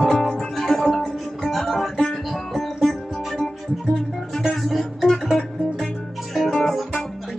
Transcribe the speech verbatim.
(no speech)